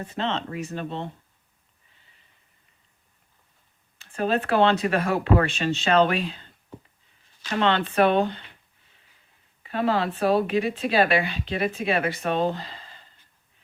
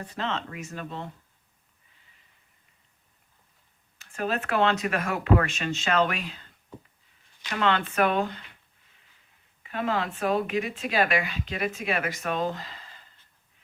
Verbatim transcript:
It's not reasonable. So let's go on to the hope portion, shall we? Come on, soul. Come on, soul. Get it together. Get it together, soul.